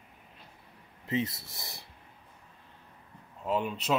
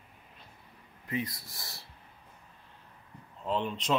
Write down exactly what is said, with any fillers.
Pieces. Harlem Trunk.